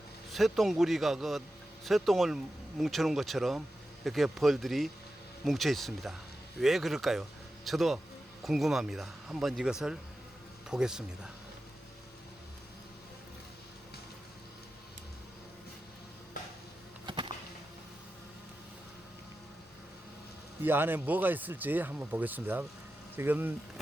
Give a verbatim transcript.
쇠똥구리가 그 쇠똥을 뭉쳐놓은 것처럼 이렇게 벌들이 뭉쳐 있습니다. 왜 그럴까요? 저도 궁금합니다. 한번 이것을 보겠습니다. 이 안에 뭐가 있을지 한번 보겠습니다. 지금